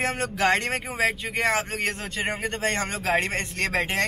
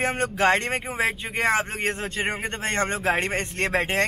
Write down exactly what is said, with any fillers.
हम लोग गाड़ी में क्यों बैठ चुके हैं आप लोग ये सोच रहे होंगे। तो भाई हम लोग गाड़ी में इसलिए बैठे हैं